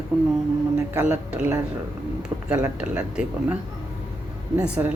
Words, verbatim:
কোনো মানে colour টালার food colour টালার দেবো না, ন্যাচারাল